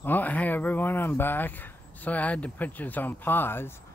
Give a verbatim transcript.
Well, hey everyone, I'm back. So I had to put this on pause